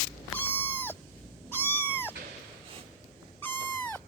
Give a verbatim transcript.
(no speech)